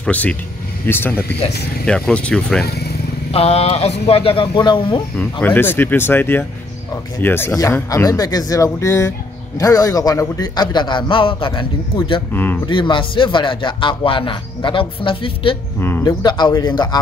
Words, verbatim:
Proceed. You stand up. Yes. Yeah, close to your friend. Uh, hmm? When they sleep inside here? Okay. Yes. Uh -huh. Yeah. I'm mm. kuti nthawi yawo ikakwana kuti apita kamawa kana ndinkuja kuti masevali aja akwana ngati akufuna fifty ndikuti awerenga